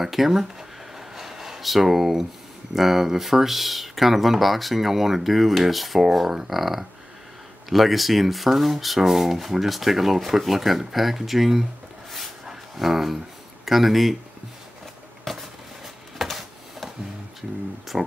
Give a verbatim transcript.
camera. So uh, the first kind of unboxing I want to do is for uh, Legacy Inferno. So we'll just take a little quick look at the packaging. Um, kind of neat. To focus